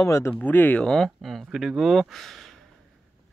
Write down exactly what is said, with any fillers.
아무래도 물이에요. 어, 그리고